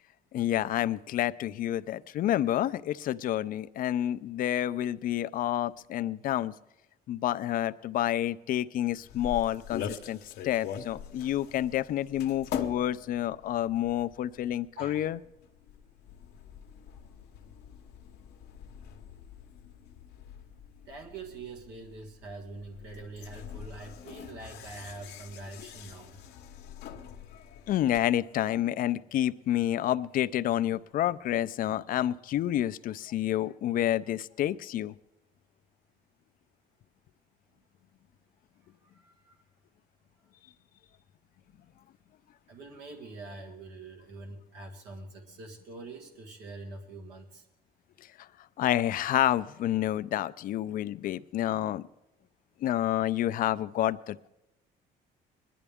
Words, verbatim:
Yeah, I'm glad to hear that. Remember, it's a journey and there will be ups and downs. But uh, by taking small, Left consistent side steps, you one. know, you can definitely move towards uh, a more fulfilling career. Thank you, seriously. This has been incredibly helpful. I feel like I have some direction now. Mm, anytime, and keep me updated on your progress. Uh, I'm curious to see uh, where this takes you. I will maybe I will even have some success stories to share in a few months. I have no doubt you will be. Now, uh, you have got the